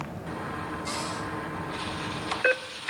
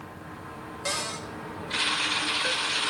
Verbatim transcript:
(no speech)